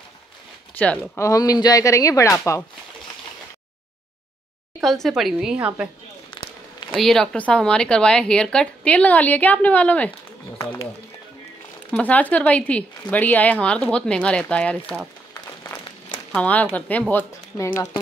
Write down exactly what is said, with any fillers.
चलो अब हम इंजॉय करेंगे वड़ा पाव। कल से पड़ी हुई यहाँ पे। और ये डॉक्टर साहब हमारे करवाया हेयर कट। तेल लगा लिया क्या आपने बालों में? मसाला मसाज करवाई थी, बढ़िया है। हमारा तो बहुत महंगा रहता है यार हिसाब, हमारा करते हैं बहुत महंगा।